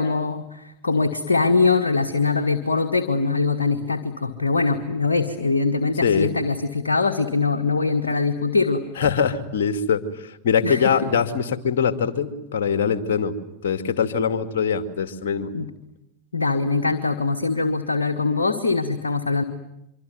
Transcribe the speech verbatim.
como extraño relacionar deporte con algo tan estático, pero bueno, lo es, evidentemente sí. Está clasificado, así que no, no voy a entrar a discutirlo. Listo. Mira que ya, ya me está cogiendo la tarde para ir al entreno, entonces, ¿qué tal si hablamos otro día de esto mismo? Dale, me encantó, como siempre un gusto hablar con vos y nos estamos hablando.